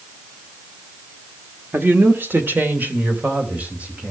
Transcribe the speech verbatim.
Have you noticed a change in your father since he came?